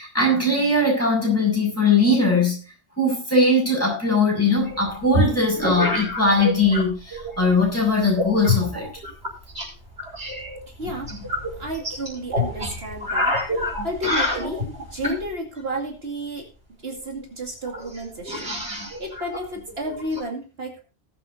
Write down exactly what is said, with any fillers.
and clear accountability for leaders who fail to upload, you know, uphold this uh, equality or whatever the goals of it. Yeah, I truly understand that. Ultimately, gender equality isn't just a women's issue. It benefits everyone by